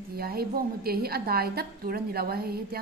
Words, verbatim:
tia hei bong te hi a dai dap tur ani lo a hei tiang